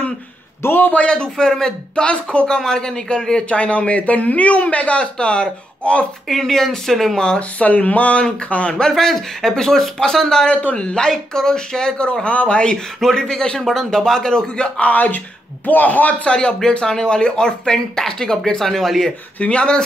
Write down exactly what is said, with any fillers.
दो बजे दोपहर में दस खोखा मार के निकल रही है चाइना में the new mega star of Indian cinema Salman Khan. Well friends, episodes पसंद आ रहे तो लाइक करो, शेयर करो और हाँ भाई नोटिफिकेशन बटन दबा के रहो क्योंकि आज बहुत सारी अपडेट्स आने वाली है और फैंटास्टिक अपडेट्स आने वाली है।